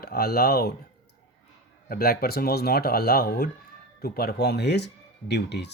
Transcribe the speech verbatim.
allowed. The black person was not allowed to perform his duties.